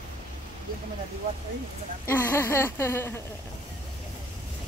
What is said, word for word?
Hindi naman naliwat ko yun.